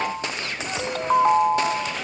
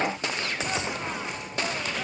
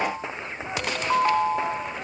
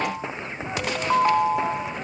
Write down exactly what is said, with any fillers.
(no speech)